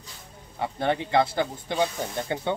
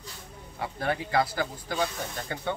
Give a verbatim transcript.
আপনারা কি কাজটা বুঝতে পারছেন? দেখেন তো